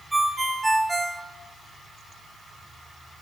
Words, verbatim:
(no speech)